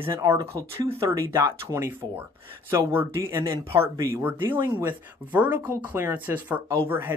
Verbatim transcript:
is in Article two thirty point twenty-four. So we're de and in Part B, we're dealing with vertical clearances for overhead